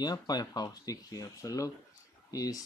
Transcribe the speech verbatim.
Yeah, Firefox देखिए आप सब लोग इस